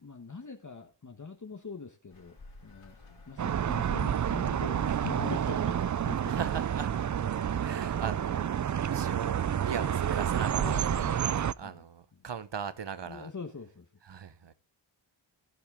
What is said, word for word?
まあ、なぜか、まあ、ダートもそうですけど、まあ、あの後ろギアを滑らせながらあのカウンター当てながら、そうそうそうそう、はいはい。